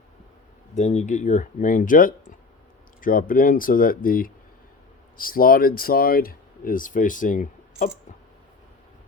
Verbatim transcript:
Then you get your main jet, drop it in so that the slotted side is facing up.